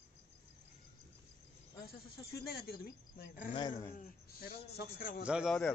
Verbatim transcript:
subscribe